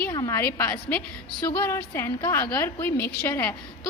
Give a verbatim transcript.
हमारे पास में शुगर और सैन का अगर कोई मिक्सचर है तो